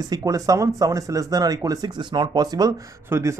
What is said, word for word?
is equal to seven, seven is less than or equal to six is not possible. So this